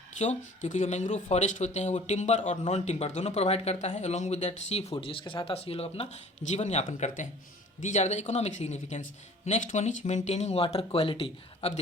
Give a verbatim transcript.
क्यों? क्योंकि जो मैंग्रोव फॉरेस्ट होते हैं वो टिम्बर और नॉन टिम्बर दोनों प्रोवाइड करता है, along with that sea food, जिसके साथ ये लोग अपना जीवन यापन करते हैं। These are the economic significance. Next one is maintaining water quality. अब